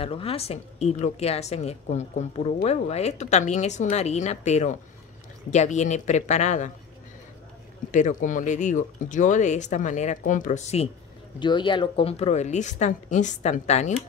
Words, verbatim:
los hacen y lo que hacen es con, con puro huevo, ¿va? Esto también es una harina, pero ya viene preparada. Pero como le digo, yo de esta manera compro, sí, yo ya lo compro el instant, instantáneo,